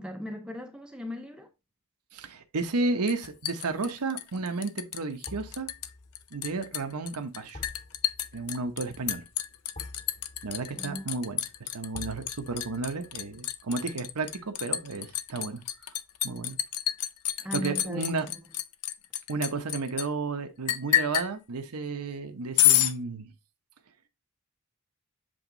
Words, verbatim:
¿Me recuerdas cómo se llama el libro? Ese es Desarrolla una mente prodigiosa de Ramón Campayo, de un autor español. La verdad que está muy bueno, está muy bueno, súper recomendable. Eh, como te dije, es práctico, pero eh, está bueno, muy bueno. Ah, Lo que, no, una, una cosa que me quedó de, muy grabada de ese, de ese